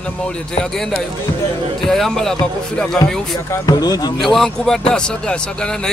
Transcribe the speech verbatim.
Namawulire teyagendayo teyayambala akakufira kamyufu newankubadde asagaasagana naye